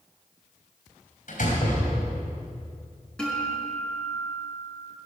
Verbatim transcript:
(no speech)